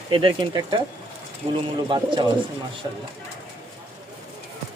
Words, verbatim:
এদের কিন্তু একটা গুলুমুলু বাচ্চাও আছে মাশাআল্লাহ।